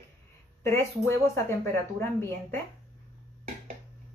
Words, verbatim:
tres huevos a temperatura ambiente,